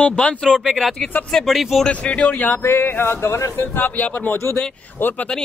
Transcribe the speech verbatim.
बंस road पे कराची की सबसे बड़ी फूड स्ट्रीट है और यहाँ पे गवर्नर सिंह साहब यहाँ पर मौजूद हैं और पता नहीं